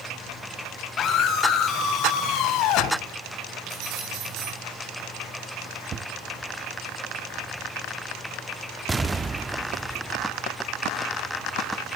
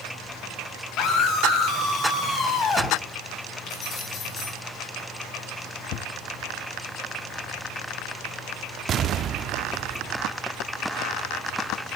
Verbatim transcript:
(no speech)